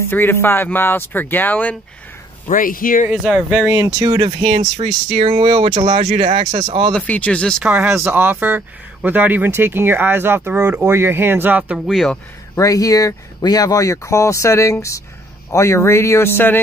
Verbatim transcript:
three to five miles per gallon. Right here is our very intuitive hands-free steering wheel, which allows you to access all the features this car has to offer without even taking your eyes off the road or your hands off the wheel. Right here, we have all your call settings, all your radio settings.